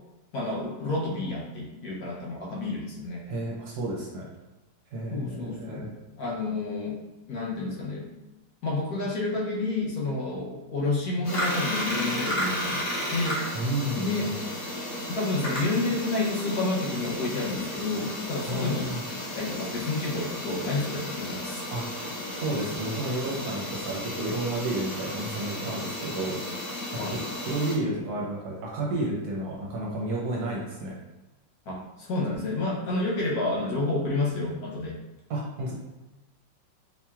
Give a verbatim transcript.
まあ、あの、ロトビーやっていうから多分赤ビールですよね。そうそうそう。あのーなんていうんですかね。まあ、僕が知る限り、その、卸元が多分有名ですね、多分。で、で、多分その有名じゃないスーパーマーケットにも置いてあるんですけど、ただそこに、えっと、別の地方だと何それって言います。あ、そうですね。僕もヨーロッパに行った際、結構いろんなビールみたいなお店に行ったんですけど、なんか黒ビールとかある中で赤ビールっていうのはなかなか見覚えないですね。あ、そうなんですね。まあ、あの、よければ、あの、情報送りますよ、後で。あ、本当